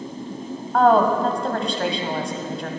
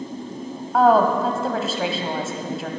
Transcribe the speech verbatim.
Oh, that's the registration list for the jerky.